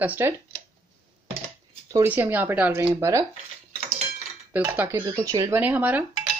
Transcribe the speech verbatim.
Custard. थोड़ी सी हम यहाँ पे डाल रहे हैं बर्फ, बिल्कुल ताकि बिल्कुल चिल्ड बने हमारा।